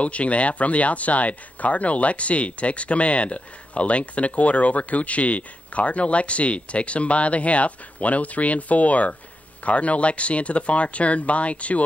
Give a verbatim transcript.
Coaching the half from the outside. Cardinal Lexi takes command. A length and a quarter over Cucci. Cardinal Lexi takes him by the half. one oh three and four. Cardinal Lexi into the far turn by two.